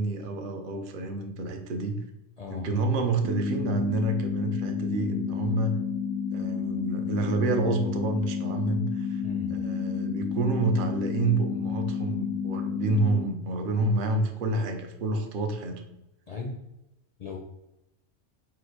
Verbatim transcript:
أو أو أو فاهم أنت الحتة دي. اه. يمكن هم مختلفين عننا كمان في الحتة دي، إن هم آه، الأغلبية العظمى طبعا مش بعمم، مم. آه، بيكونوا متعلقين بأمهاتهم، واخدينهم واخدينهم معاهم في كل حاجة، في كل خطوات حياتهم. ايوه. لو